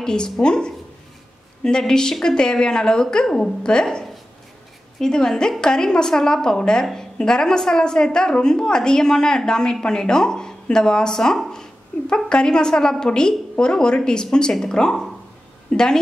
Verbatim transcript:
Teaspoon. இந்த டிஷ்ஷுக்கு தேவையான அளவுக்கு உப்பு. இது வந்து கறி மசாலா பவுடர். கரம் மசாலா சேர்த்தா ரொம்ப அதிகமான டாமினேட் பண்ணிடும் இந்த வாசம். இப்போ கறி மசாலா பொடி ஒரு ஒரு டீஸ்பூன் சேர்த்துக்கிறோம். தனி